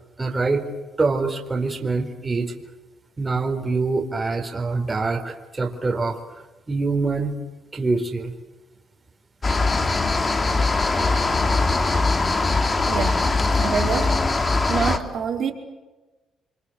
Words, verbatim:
Wright's punishment is now viewed as a dark chapter of human cruelty. Yeah. However, not all the